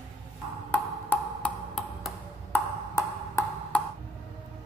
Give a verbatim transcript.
(no speech)